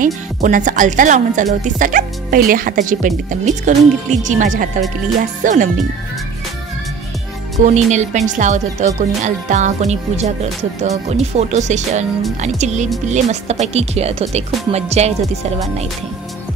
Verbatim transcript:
कोणाचा आलता लावणं चालू होती, सगळ्यात पहिले हाताची पेंटिंग तर मीच करून घेतली, जी माझ्या हातावर केली या सोनमनी। कोणी नेल पेंट्स लावत होतं, कोणी आलता, कोणी पूजा करत होतं, कोणी फोटो सेशन आणि चिल्ले पिल्ले मस्तपैकी खेळत होते। खूप मज्जा येत होती सर्वांना इथे।